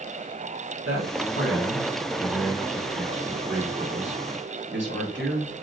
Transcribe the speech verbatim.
That friend, the man with the great voice, is our dear